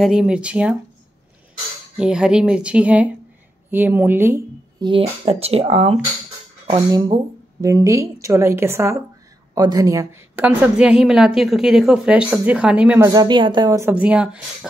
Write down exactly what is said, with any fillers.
हरी मिर्चियाँ, ये हरी मिर्ची है, ये मूली, ये कच्चे आम और नींबू, भिंडी, चौलाई के साग और धनिया। कम सब्जियां ही मिलाती हूँ क्योंकि देखो फ्रेश सब्जी खाने में मज़ा भी आता है और सब्जियां